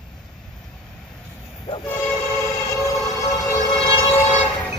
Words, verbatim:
(no speech)